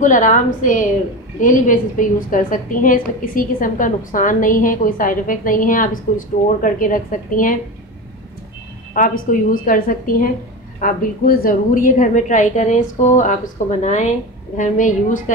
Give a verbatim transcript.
बिल्कुल आराम से डेली बेसिस पे यूज़ कर सकती हैं। इसमें किसी किस्म का नुकसान नहीं है, कोई साइड इफ़ेक्ट नहीं है। आप इसको स्टोर करके रख सकती हैं, आप इसको यूज़ कर सकती हैं। आप बिल्कुल ज़रूर ये घर में ट्राई करें इसको, आप इसको बनाएं, घर में यूज़ करें।